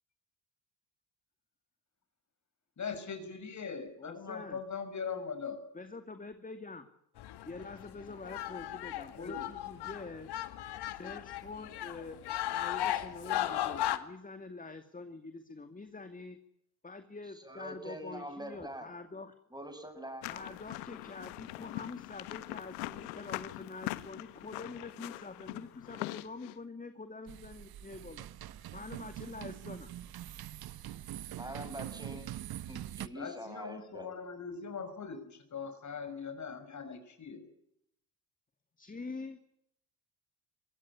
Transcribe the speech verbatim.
نه چجوریه؟ محسن اکانتمو بیارم بالا. بذار تا بهت بگم یه لحظه بذار برات توضیح بدم. برو تو گوگل سرچ کن میزنه لهستان انگلیسی رو میزنی، بعد یه درگاه بانکی میاد پرداخت پرداخت که کردی تو همون صفحه ترسیمی کلامت نصب کنی کده میره توی صفحه، میری توی صفحه نگاه میکنی میره کده رو میزنی میره بالا. من بچه لهستانم. منم بچه بعد سینا اون شماره مجازی مال خودت میشه تا آخر یا نه همین الکیه؟ چی؟